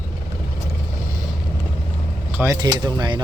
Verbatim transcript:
เขาให้เทตรงไหนเนาะ